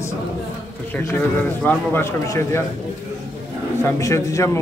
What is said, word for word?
Teşekkür ederiz. Var mı başka bir şey diyen? Sen bir şey diyecek misin?